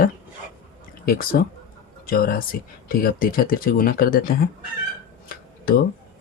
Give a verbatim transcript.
एक सौ चौरासी। ठीक है, अब तिरछा तिरछे गुना कर देते हैं तो